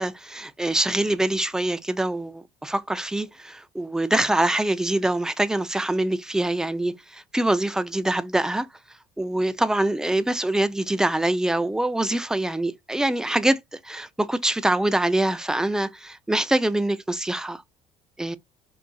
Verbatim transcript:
آآ شاغل لي بالي شوية كده وبافكّر فيه، وداخلة على حاجة جديدة ومحتاجة نصيحة منِّك فيها يعني، في وظيفة جديدة هابدأها، وطبعًا آآ مسؤوليات جديدة عليّا، ووظيفة يعني يعني حاجات ما كنتش متعودة عليها، فأنا محتاجة منِّك نصيحة. آآ